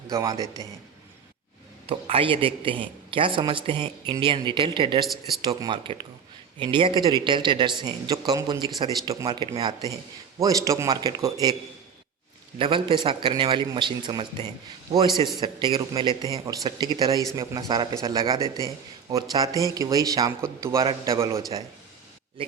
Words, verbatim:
गंवा देते हैं। तो आइए देखते हैं क्या समझते हैं Indian retail traders stock market को। इंडिया के जो रिटेल ट्रेडर्स हैं जो कम पूंजी के साथ स्टॉक मार्केट में आते हैं वो स्टॉक मार्केट को एक डबल पैसा करने वाली मशीन समझते हैं। वो इसे सट्टे के रूप में लेते हैं और सट्टे की तरह इसमें अपना सारा पैसा लगा देते हैं और चाहते हैं कि वही शाम को दोबारा डबल हो जाए।